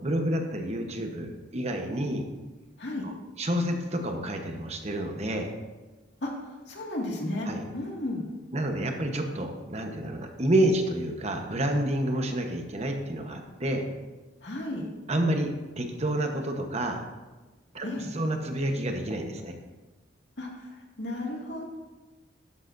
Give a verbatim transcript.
ブログだったり YouTube 以外にはい。小説とかも書いたりもしてるので、あ、そうなんですはね。い。うん。なのでやっぱりちょっと、なんていうんだろうな、イメージというか、ブランディングもしなきゃいけないっていうのがあって、はい。あんまり適当なこととか、楽しええ。そうなつぶやきができないんですね。あ、なるほ